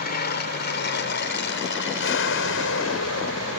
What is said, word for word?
(no speech)